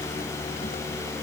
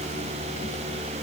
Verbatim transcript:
(no speech)